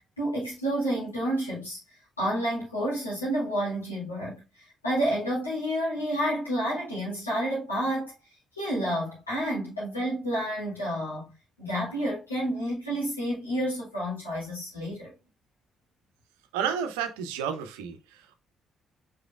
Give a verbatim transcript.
to explore the internships, online courses, and the volunteer work. By the end of the year, he had clarity and started a path he loved, and a well planned uh, gap year can literally save years of wrong choices later. Another fact is geography.